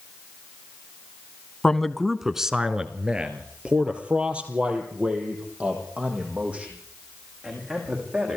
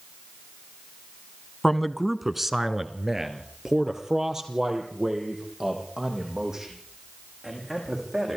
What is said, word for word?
From the group of silent men poured a frost-white wave of unemotion, an empathetic